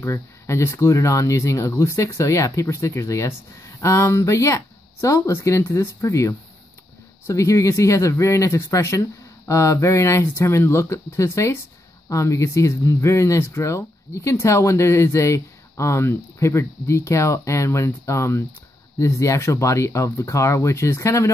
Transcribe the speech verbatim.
and just glued it on using a glue stick. So yeah, paper stickers, I guess. Um, but yeah, so let's get into this preview. So here you can see he has a very nice expression, uh, very nice determined look to his face. Um, you can see his very nice grill. You can tell when there is a um, paper decal and when um, this is the actual body of the car, which is kind of an